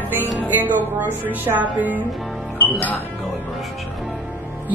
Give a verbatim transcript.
thing and go grocery shopping. I'm not going grocery shopping.